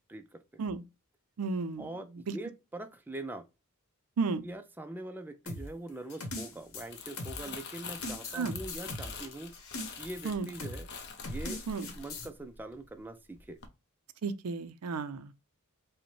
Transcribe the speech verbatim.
Treat करते हैं। हुँ। और हुँ, ये बिल्कुल। परख लेना हुँ। कि यार सामने वाला व्यक्ति जो है वो नर्वस होगा, वो एंग्ज़ियस होगा, लेकिन मैं चाहता हाँ। हूँ या चाहती हूँ कि ये हुँ, व्यक्ति जो है, ये हुँ। इस मंच का संचालन करना सीखे। सीखे, हाँ।